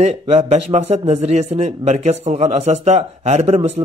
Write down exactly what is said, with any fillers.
ve beş maqsad nazariyasini merkez kılgan asasda her bir Müslüman